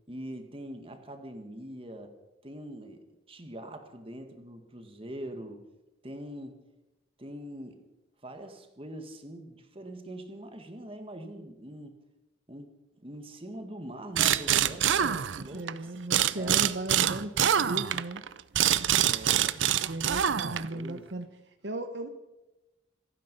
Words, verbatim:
e tem academia, tem teatro dentro do cruzeiro, tem tem várias coisas assim diferentes que a gente não imagina, né? Imagina um, um, um em cima do mar, né? É, o oceano vai andando por tudo, né? É, é bem bacana. Eu, eu